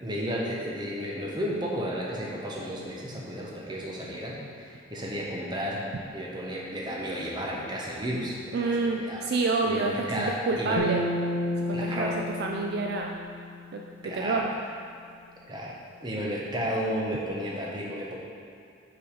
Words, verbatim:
Me iba, eh, eh, me, me fui un poco a la casa de mis papás unos meses a cuidar hasta que ellos no salieran. Yo salía a comprar y me ponía, me da miedo llevar a mi casa el virus. Mm, sí, obvio, te sientes culpable. Si contagiabas a tu familia era de terror. Claro. Me iba al mercado, me ponía el barbijo, me